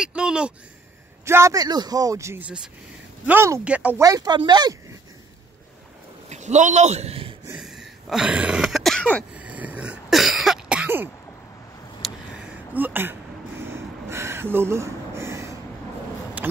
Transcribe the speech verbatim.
Lulu. Drop it, Lulu. Oh, Jesus. Lulu, get away from me. Lulu. Lulu.